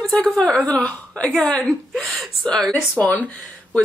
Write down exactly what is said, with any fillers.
Take a photo of the doll again. So this one was